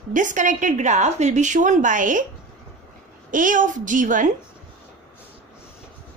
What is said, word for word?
disconnected graph will be shown by A of G one